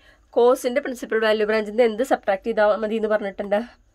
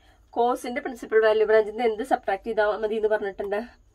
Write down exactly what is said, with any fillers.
കോസിന്റെ principal value ബ്രാഞ്ചിന്റെ എന്ത് subtract ചെയ്താൽ മതി എന്ന് പറഞ്ഞിട്ടുണ്ട്?